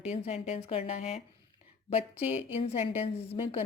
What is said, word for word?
तीन सेंटेंस करना है। बच्चे इन सेंटेंसेस में